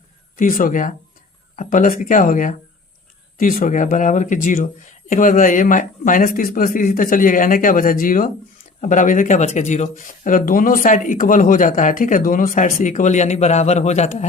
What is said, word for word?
तीस हो गया, अब प्लस के क्या हो गया, तीस हो गया, बराबर के जीरो। एक बार बताइए, माइनस तीस प्लस तीस इधर चलिएगा, यानी क्या बचा, जीरो, बराबर इधर क्या बच गया, जीरो। अगर दोनों साइड इक्वल हो जाता है, ठीक है, दोनों साइड से इक्वल यानी बराबर हो जाता है